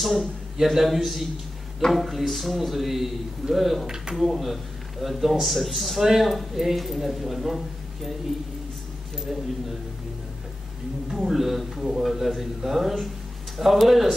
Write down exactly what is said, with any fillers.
son, il y a de la musique. Donc les sons et les couleurs tournent dans cette sphère et naturellement il y a une, une, une boule pour laver le linge. Alors voilà